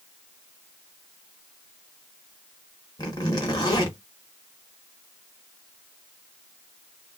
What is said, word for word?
(no speech)